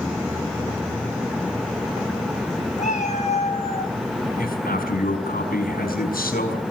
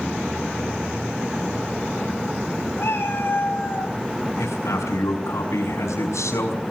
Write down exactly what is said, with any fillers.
After your property has itself